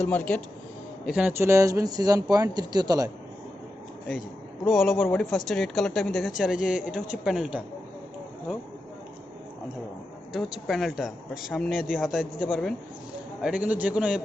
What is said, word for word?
Market. এখানে চলে আসবেন সিজন পয়েন্ট তৃতীয় তলায়। এই যে পুরো অল ওভার বডি, ফার্স্টে রেড কালারটা আমি দেখাচ্ছি। আর এই যে এটা হচ্ছে প্যানেলটা, এটা হচ্ছে প্যানেলটা, সামনে দুই হাতায় দিতে পারবেন। আর এটা কিন্তু যে কোনো